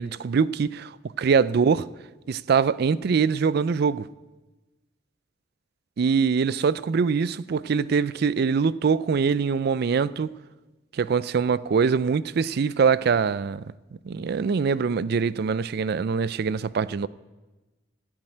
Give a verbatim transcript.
Ele descobriu que o criador estava entre eles jogando o jogo. E ele só descobriu isso porque ele teve que. Ele lutou com ele em um momento que aconteceu uma coisa muito específica lá que a. Eu nem lembro direito, mas não cheguei, na- eu não cheguei nessa parte de novo.